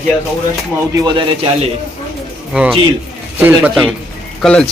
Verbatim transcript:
સૌરાષ્ટ્રમાં સૌથી વધારે ચાલે ચીલ ચીલ પતંગ કલર